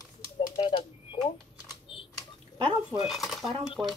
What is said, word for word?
Dagdag ko. Parang four. Parang four